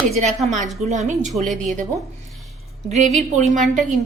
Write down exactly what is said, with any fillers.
ভেজে রাখা মাছগুলো আমি ঝোলে দিয়ে দেবো। গ্রেভির পরিমাণটা কিন্তু